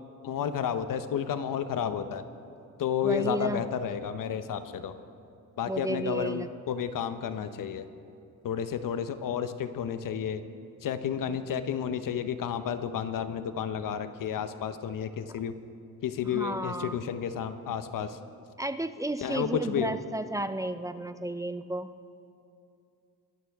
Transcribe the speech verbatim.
माहौल ख़राब होता है, स्कूल का माहौल ख़राब होता है। तो ये वही ज़्यादा ना। बेहतर रहेगा मेरे हिसाब से तो। बाकी मुझे अपने भी यही गवर्नमेंट लगता को भी काम करना चाहिए, थोड़े से थोड़े से और स्ट्रिक्ट होने चाहिए। चेकिंग का नहीं, चेकिंग होनी चाहिए कि कहाँ पर दुकानदार ने दुकान लगा रखी है, आसपास तो नहीं है किसी भी किसी भी हाँ। इंस्टीट्यूशन के साम आसपास, एथिक्स इस चाहे वो चीज कुछ में भी हो। भ्रष्टाचार नहीं करना चाहिए इनको।